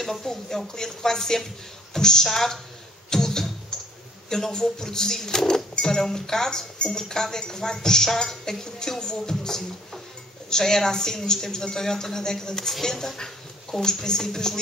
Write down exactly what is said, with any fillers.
É o cliente que vai sempre puxar tudo. Eu não vou produzir para o mercado, o mercado é que vai puxar aquilo que eu vou produzir. Já era assim nos tempos da Toyota na década de setenta, com os princípios